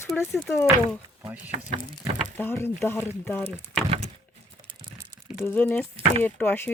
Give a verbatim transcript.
थोडेसे तो পাঁচশো চিংড়ি, দারুণ দারুণ দারুণ। দুজন এসছি একটু অসুবিধা